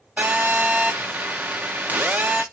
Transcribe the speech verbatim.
(no speech)